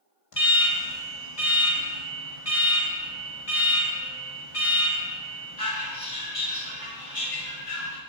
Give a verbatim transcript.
(no speech)